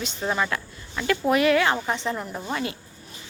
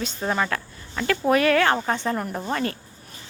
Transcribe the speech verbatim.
ఇస్తుంది అన్నమాట. అంటే పోయే అవకాశాలు ఉండవు అని.